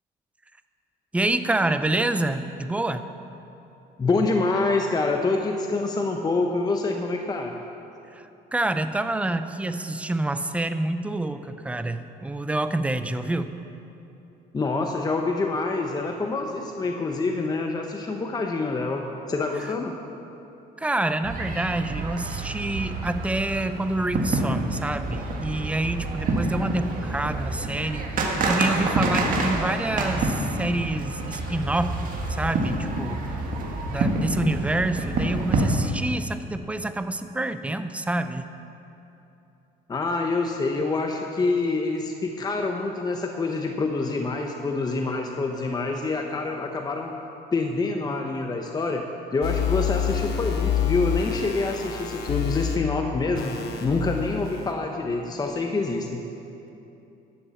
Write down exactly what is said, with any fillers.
E aí, cara, beleza? De boa? Bom demais, cara. Tô aqui descansando um pouco. E você, como é que tá? Cara, eu tava aqui assistindo uma série muito louca, cara. O The Walking Dead, já ouviu? Nossa, já ouvi demais. Ela é famosíssima, inclusive, né? Eu já assisti um bocadinho dela. Você tá gostando? Cara, na verdade, eu assisti até quando o Rick some, sabe? E aí, tipo, depois deu uma derrocada na série. E também ouvi falar que tem várias séries spin-off, sabe? Tipo, da- desse universo. Daí eu comecei a assistir, só que depois acabou se perdendo, sabe? Ah, eu sei. Eu acho que eles ficaram muito nessa coisa de produzir mais, produzir mais, produzir mais e acabaram, acabaram perdendo a linha da história. Eu acho que você assistiu foi muito, viu? Eu nem cheguei a assistir isso tudo. Os spin-off mesmo, nunca nem ouvi falar direito. Só sei que existem.